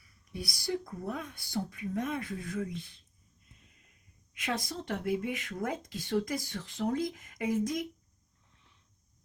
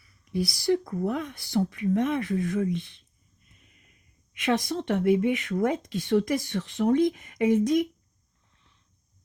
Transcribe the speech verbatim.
et secoua son plumage joli. Chassant un bébé chouette qui sautait sur son lit, elle dit